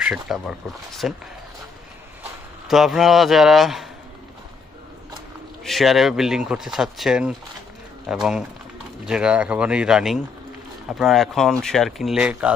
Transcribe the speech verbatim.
শেডটা বার করতেছেন। তো আপনারা যারা শেয়ারে বিল্ডিং করতে চাচ্ছেন এবং যেটা একেবারেই রানিং, আপনারা এখন শেয়ার কিনলে কাজ